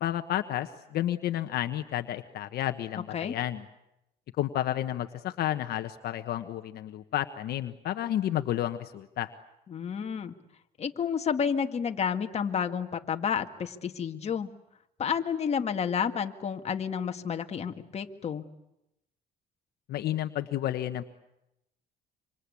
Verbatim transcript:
Para patas, gamitin ang ani kada ektarya bilang Okay. batayan. Ikumpara rin ng magsasaka na halos pareho ang uri ng lupa at tanim para hindi magulo ang resulta. Hmm. Eh kung sabay na ginagamit ang bagong pataba at pestisidyo, paano nila malalaman kung alin ang mas malaki ang epekto? Mainam paghiwalayan ng